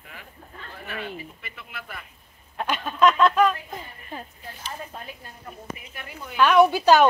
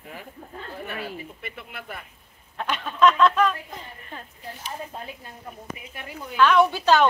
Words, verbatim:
Ha? Wala, pitok-pitok na ta. Yan, balik ng kabuti. Kari mo eh. Ah, ubitaw.